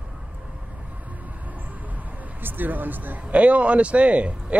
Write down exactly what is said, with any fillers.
You still don't understand. They don't understand. They